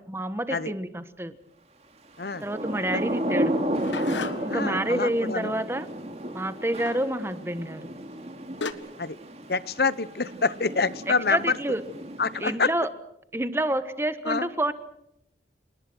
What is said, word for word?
మా అమ్మ అది. తిట్టింది ఫస్ట్. ఆ! తర్వాత మా డ్యాడీ తిట్టాడు. ఆ! ఇంకా మ్యారేజ్ అలా అయిన కూడాను. తర్వాత మా అత్తయ్య గారు, మా హస్బెండ్ గారు. అది. ఎక్స్‌ట్రా తిట్లు ఎక్స్‌ట్రా ఎక్స్‌ట్రా మెంబర్స్ తిట్లు. అక్కడ. ఇంట్లో ఇంట్లో వర్క్స్ ఆ! చేసుకుంటూ ఫోన్